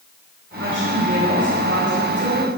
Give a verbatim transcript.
Action, wir aus,